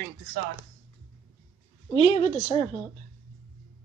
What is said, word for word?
drink the sauce. We didn't put the syrup up.